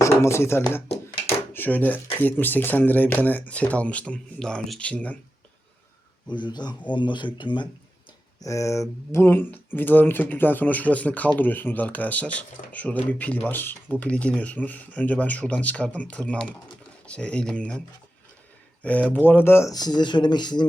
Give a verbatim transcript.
olması yeterli. Şöyle yetmiş seksen liraya bir tane set almıştım daha önce Çin'den. Ucuza. Onu da söktüm ben. Ee, bunun vidalarını söktükten sonra şurasını kaldırıyorsunuz arkadaşlar. Şurada bir pil var. Bu pili geliyorsunuz. Önce ben şuradan çıkardım tırnağım şey elimden. Ee, bu arada size söylemek istediğim